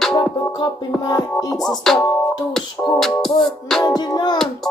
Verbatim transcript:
Rapper copy my eats and stuff. Do school for Nigerian.